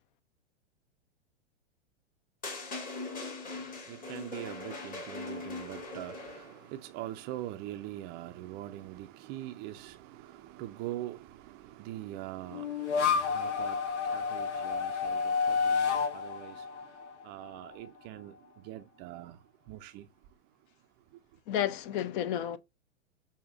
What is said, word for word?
It can be a bit intimidating, but uh, it's also really uh, rewarding. The key is to go the uh, hypothetical uh, side of performance. Otherwise, uh, it can get uh, mushy. That's good to know.